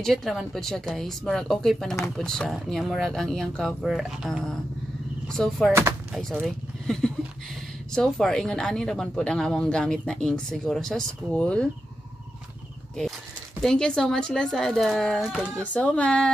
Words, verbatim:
Legit naman po siya guys. Murag okay pa naman po siya. Niya murag ang iyang cover uh, so far. Ay sorry. So far ingon ani naman po ang among gamit na ink siguro sa school. Okay. Thank you so much Lazada. Thank you so much.